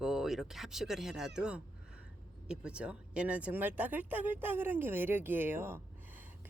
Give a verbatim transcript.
있고 이렇게 합식을 해놔도 이쁘죠. 얘는 정말 따글따글따글한 게 매력이에요.